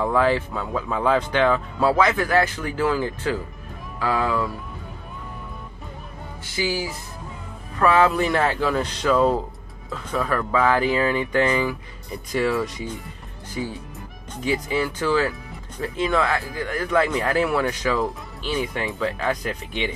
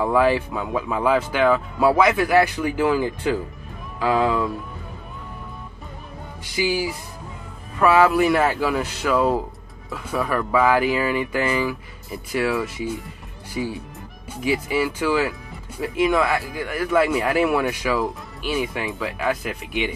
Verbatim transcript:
my life, my my lifestyle. My wife is actually doing it too. Um, she's probably not gonna show her body or anything until she she gets into it. You know, I, it's like me. I didn't want to show anything, but I said forget it.